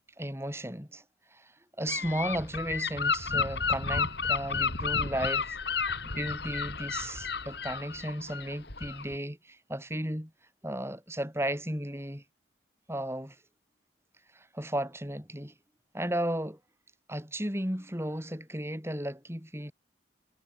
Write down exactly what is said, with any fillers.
emotions. A small observations uh, connect uh, you to life beauty. These uh, connections uh, make the day uh, feel uh, surprisingly uh, fortunately. And uh, achieving flows uh, create a lucky feel